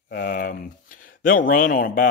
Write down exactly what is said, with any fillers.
Um, they'll run on about